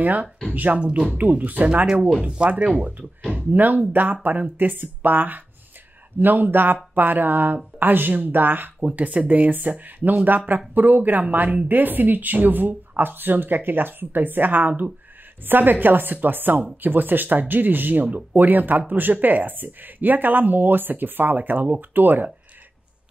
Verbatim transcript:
Amanhã já mudou tudo, o cenário é o outro, o quadro é o outro. Não dá para antecipar, não dá para agendar com antecedência, não dá para programar em definitivo, achando que aquele assunto está encerrado. Sabe aquela situação que você está dirigindo orientado pelo G P S e aquela moça que fala, aquela locutora,